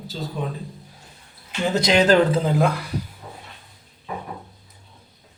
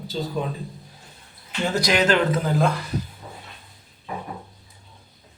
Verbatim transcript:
చూసుకోండి. నేనైతే చేయితే పెడుతున్నా ఇలా.